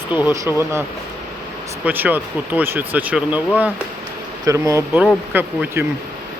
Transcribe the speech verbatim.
З того, що вона спочатку точиться чорнова, термообробка, потім